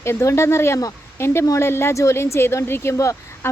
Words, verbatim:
എന്തുകൊണ്ടാണെന്നറിയാമോ? എൻ്റെ മോൾ എല്ലാ ജോലിയും ചെയ്തുകൊണ്ടിരിക്കുമ്പോൾ